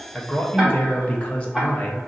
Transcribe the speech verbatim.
I brought you there because I